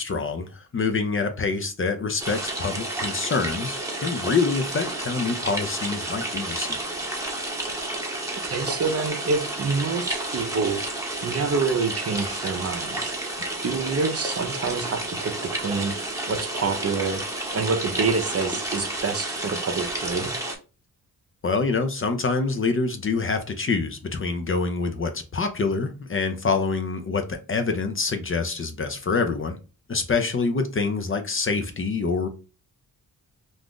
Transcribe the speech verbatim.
strong, moving at a pace that respects public concerns, can really affect how new policies might be received. Okay, so then if most people never really change their minds, do leaders sometimes have to pick between what's popular and what the data says is best for the public good? Well, you know, sometimes leaders do have to choose between going with what's popular and following what the evidence suggests is best for everyone, especially with things like safety or